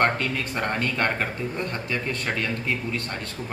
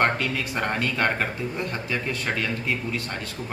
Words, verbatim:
party ने एक सराहनीय कार्य करते हुए हत्या के षड्यंत्र की पूरी साजिश को